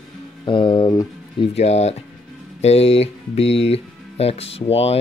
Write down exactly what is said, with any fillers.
Um, you've got A, B, X, Y.